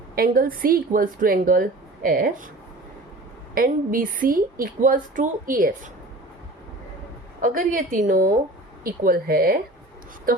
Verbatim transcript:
angle C equals to angle F and B C equals to E F. अगर ये तीनों equal है तो